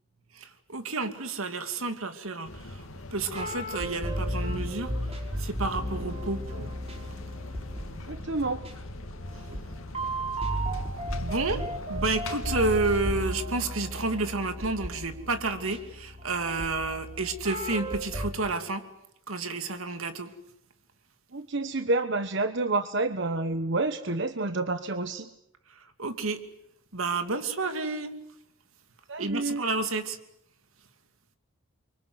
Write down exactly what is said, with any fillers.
Ok, en plus, ça a l'air simple à faire, hein. Parce qu'en fait, il n'y a même pas besoin de mesure. C'est par rapport au pot. Exactement. Bon, bah écoute, euh, je pense que j'ai trop envie de le faire maintenant, donc je vais pas tarder. Euh, et je te fais une petite photo à la fin, quand j'ai réussi à faire mon gâteau. Ok, super, bah j'ai hâte de voir ça, et bah ouais, je te laisse, moi je dois partir aussi. Ok, bah bonne soirée. Salut. Et merci pour la recette.